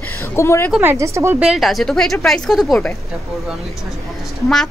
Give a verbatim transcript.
কোমরে এরকম adjustable belt আছে। তো ভাই এটার প্রাইস কত পড়বে? এটা পড়বে অনলি ছয়শো পঞ্চাশ টাকা।